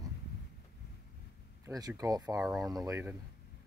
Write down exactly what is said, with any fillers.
I guess you'd call it firearm related.